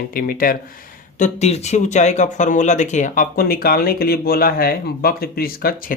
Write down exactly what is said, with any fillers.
Centimetre. तो तिरछी ऊंचाई का फॉर्मूला देखिए, आपको निकालने के लिए बोला है वक्र पृष्ठ का क्षेत्र।